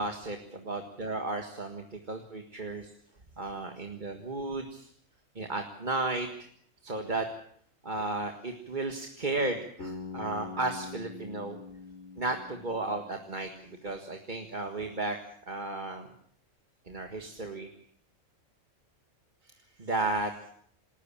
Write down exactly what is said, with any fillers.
gossip about there are some mythical creatures uh, in the woods in, at night, so that uh, it will scared uh, us Filipino not to go out at night because I think uh, way back uh, in our history that